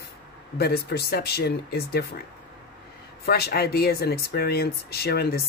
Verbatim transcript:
but his perception is different. Fresh ideas and experience sharing this